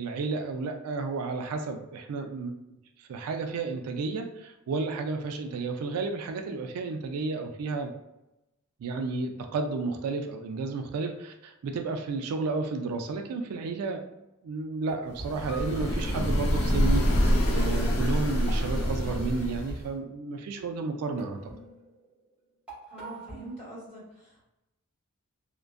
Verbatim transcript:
العيلة أو لأ، هو على حسب إحنا م في حاجة فيها إنتاجية والّا حاجة ما فيهاش إنتاجية، وفي الغالب الحاجات اللي بيبقى فيها إنتاجية أو فيها يعني تقدُّم مختلف أو إنجاز مختلف، بتبقى في الشغل أو في الدراسة، لكن في العيلة م لأ بصراحة، لإن ما فيش حد برضه في سِنّي، آآ كلّهم الشباب أصغر منّي يعني، فما فيش وجه مقارنة أعتقد. آه، فهمت قصدك.